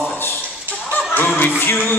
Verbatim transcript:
office who refused